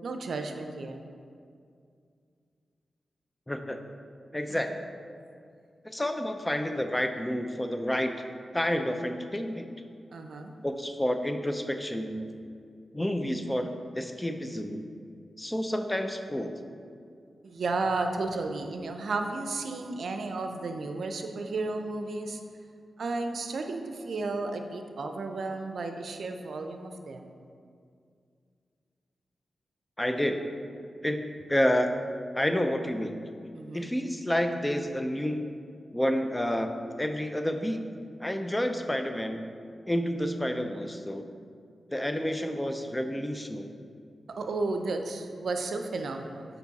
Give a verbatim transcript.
No judgment here. Exactly. It's all about finding the right mood for the right kind of entertainment. Uh-huh. Books for introspection, movies for escapism. So sometimes both. Yeah, totally. You know, have you seen any of the newer superhero movies? I'm starting to feel a bit overwhelmed by the sheer volume of them. I did. It. Uh, I know what you mean. It Mm-hmm. feels like there's a new one uh, every other week. I enjoyed Spider-Man Into the Spider-Verse though. The animation was revolutionary. Oh, that was so phenomenal.